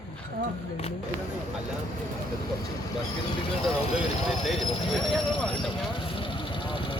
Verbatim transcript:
അല്ല